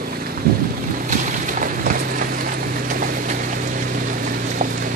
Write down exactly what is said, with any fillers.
(no speech)